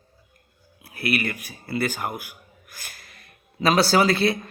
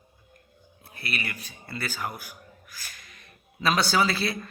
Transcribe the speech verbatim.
he lives in this house. Number seven देखिए,